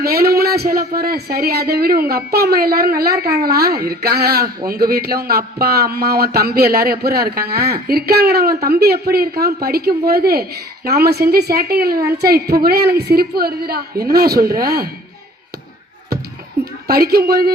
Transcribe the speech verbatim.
வேணும்னா சொல்ல போறேன். சரி அதை விட உங்க அப்பா அம்மா எல்லாரும் நல்லா இருக்காங்களா? இருக்காங்கடா. உங்க வீட்டுல உங்க அப்பா அம்மா உன் தம்பி எல்லாரும் எப்படிடா இருக்காங்க? இருக்காங்கடா. உன் தம்பி எப்படி இருக்கான்? படிக்கும் போது நாம செஞ்ச சேட்டைகள் நினைச்சா இப்ப கூட எனக்கு சிரிப்பு வருதுடா. என்ன சொல்ற? படிக்கும் போது